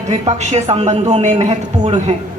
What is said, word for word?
द्विपक्षीय संबंधों में महत्वपूर्ण हैं।